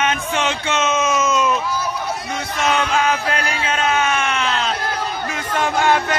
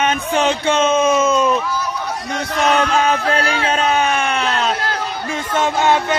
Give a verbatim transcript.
Soko, nous sommes à Vélingara, nous sommes à